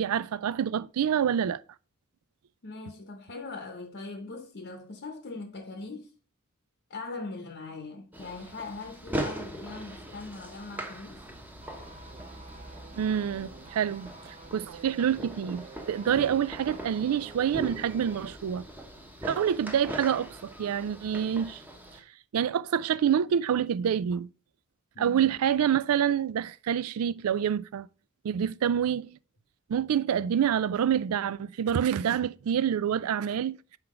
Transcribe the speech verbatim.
عارفة تعرفي تغطيها ولا لا؟ ماشي، طب حلو قوي. طيب بصي، لو اكتشفت ان التكاليف اعلى من اللي معايا، يعني ه- هل في حل ان انا استنى واجمع فلوس؟ امم حلو. بصي، في حلول كتير. تقدري اول حاجة تقللي شوية من حجم المشروع. حاولي تبدأي بحاجة أبسط يعني. يعني أبسط شكل ممكن حاولي تبدأي بيه. أول مم. حاجة مثلا دخلي شريك لو ينفع يضيف تمويل. ممكن تقدمي على برامج دعم، في برامج دعم كتير لرواد أعمال.